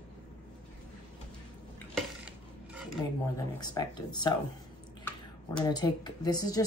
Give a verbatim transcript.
It made more than expected. So we're gonna take, this is just